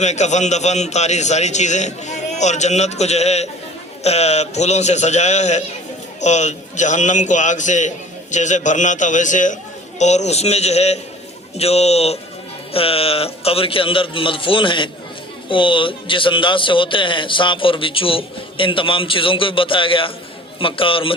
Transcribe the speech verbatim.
कफन दफन तारी सारी चीज़ें और जन्नत को जो है फूलों से सजाया है और जहन्नम को आग से जैसे भरना था वैसे, और उसमें जो है जो कब्र के अंदर मदफून हैं वो जिस अंदाज से होते हैं सांप और बिच्छू, इन तमाम चीज़ों को भी बताया गया। मक्का और